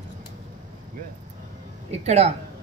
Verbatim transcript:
ఇక్కడ